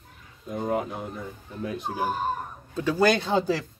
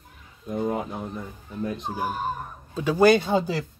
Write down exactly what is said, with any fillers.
They're alright now, aren't they? They're mates again. But the way how they